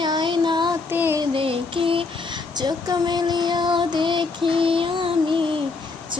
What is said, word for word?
আয়নাতে দেখি, চোখ মেলিয়া দেখি আমি